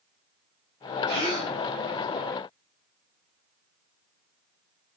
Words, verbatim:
(no speech)